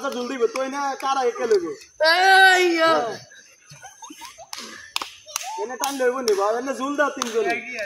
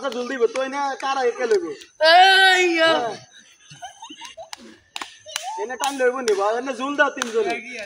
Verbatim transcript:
জলদি তুই না কারা একে লইব এনে টান লইব নি বা এনে জুল দাও তিনজনে